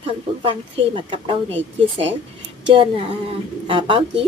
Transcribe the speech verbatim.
Thân Phương Văn khi mà cặp đôi này chia sẻ trên à, à, báo chí